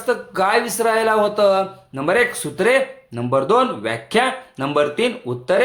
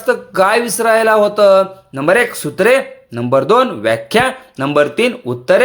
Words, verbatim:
काय विसरायला होतं? नंबर एक सूत्रे, नंबर दोन व्याख्या, नंबर तीन उत्तरे.